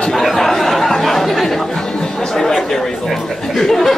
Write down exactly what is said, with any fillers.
Stay back there where you belong.